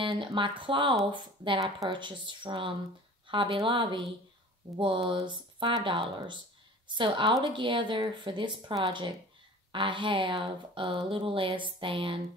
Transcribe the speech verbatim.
And my cloth that I purchased from Hobby Lobby was five dollars. So altogether for this project, I have a little less than